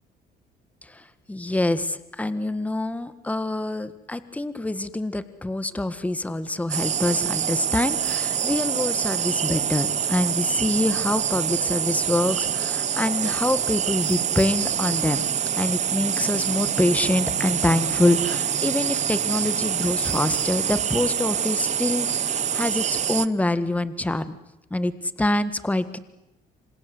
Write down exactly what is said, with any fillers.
Yes, and you know, uh, I think visiting that post office also help us understand real world service better, and we see how public service works and how people depend on them, and it makes us more patient and thankful. Even if technology grows faster, the post office still has its own value and charm, and it stands quietly